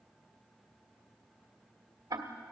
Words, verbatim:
(no speech)